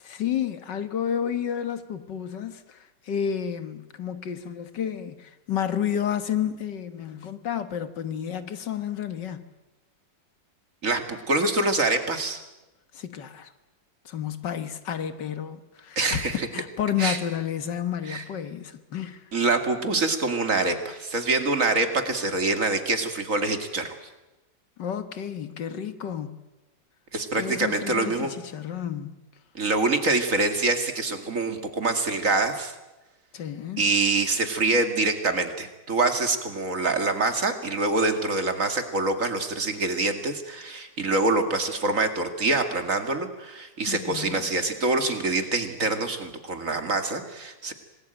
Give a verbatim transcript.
Sí, algo he oído de las pupusas, eh, como que son las que más ruido hacen, eh, me han contado, pero pues ni idea qué son en realidad. Las, pu- ¿conoces tú las arepas? Sí, claro, somos país arepero por naturaleza, María, pues. La pupusa es como una arepa. Estás viendo una arepa que se rellena de queso, frijoles y chicharrón. Ok, qué rico. Es Queso, prácticamente lo frijoles y mismo. chicharrón. La única diferencia es que son como un poco más delgadas Sí, y se fríe directamente. Tú haces como la, la masa y luego dentro de la masa colocas los tres ingredientes y luego lo pasas forma de tortilla aplanándolo y se cocina así. ok. Así todos los ingredientes internos junto con la masa se